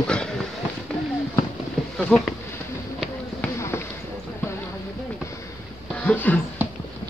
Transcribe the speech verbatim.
Kako?